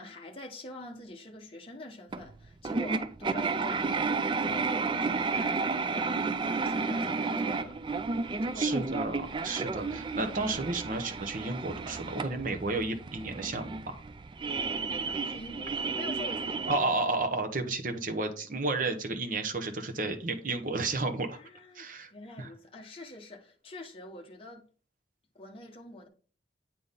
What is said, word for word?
还在期望自己是个学生的身份，结果读到是的，是的。那当时为什么要选择去英国读书呢？我感觉美国有一一年的项目吧。哦哦哦哦哦，对不起对不起，我默认这个一年硕士都是在英英国的项目了。原来如此啊，是是是，确实，我觉得国内中国的